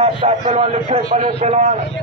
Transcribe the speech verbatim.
पहलवान लिखे बड़े पहलवान